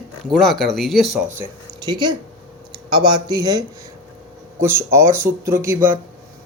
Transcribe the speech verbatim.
गुणा कर दीजिए सौ से। ठीक है, अब आती है कुछ और सूत्रों की बात।